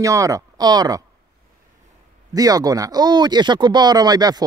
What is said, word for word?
nyarra, arra. Diagonál. Úgy, és akkor balra majd befog.